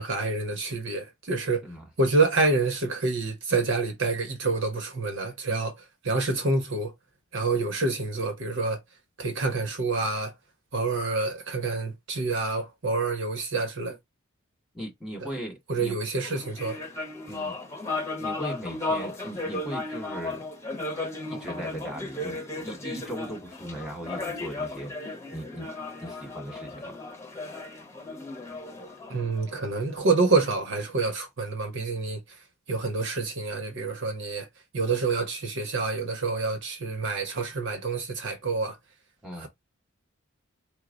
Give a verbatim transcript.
和 i 人的区别，就是是吗？我觉得 i 人是可以在家里待个一周都不出门的，只要粮食充足，然后有事情做，比如说可以看看书啊，玩玩儿看看剧啊，玩玩儿游戏啊之类你你的，会你或者有一些事情做。嗯，你会每天你你会就是一直待在家里，就是一一周都不出门，然后一直做这些你你你喜欢的事情吗？嗯，可能或多或少还是会要出门的嘛，毕竟你有很多事情啊，就比如说你有的时候要去学校啊，有的时候要去买超市买东西采购啊，嗯，